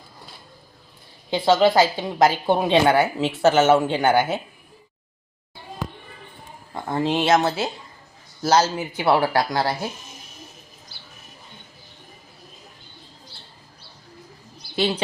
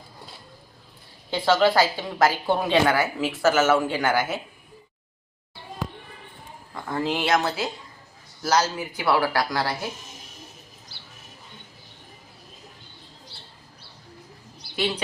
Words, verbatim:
हे सगळं साहित्य मी बारीक करून घेणार आहे, मिक्सरला लावून घेणार आहे. आणि यामध्ये लाल मिरची पावडर टाकणार आहे. तीन